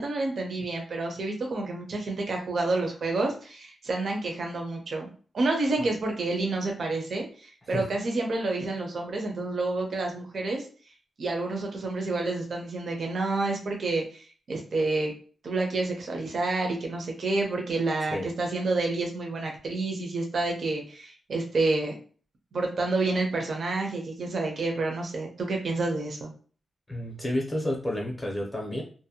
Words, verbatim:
no lo entendí bien, pero sí he visto como que mucha gente que ha jugado los juegos se andan quejando mucho. Unos dicen que es porque Ellie no se parece, pero casi siempre lo dicen los hombres, entonces luego veo que las mujeres y algunos otros hombres igual les están diciendo que no, es porque este, tú la quieres sexualizar y que no sé qué, porque la sí. que está haciendo de Ellie es muy buena actriz y sí está de que, este, portando bien el personaje, que quién sabe qué, pero no sé, ¿tú qué piensas de eso? Mm, Sí, he visto esas polémicas yo también.